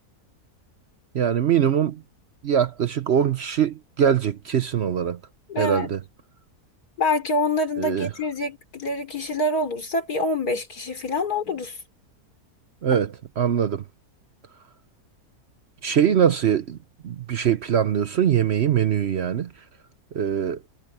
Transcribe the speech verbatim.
Yani minimum yaklaşık on kişi gelecek kesin olarak Evet. herhalde. Belki onların da Ee, getirecekleri kişiler olursa bir on beş kişi falan oluruz. evet, anladım. Şeyi nasıl bir şey planlıyorsun? Yemeği, menüyü yani.